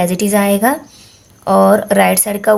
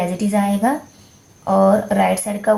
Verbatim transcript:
as it is आएगा और right side का